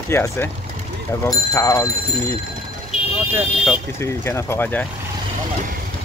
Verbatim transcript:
কি আছে এবং চাউল চিনি সব কিছুই এখানে পাওয়া যায়।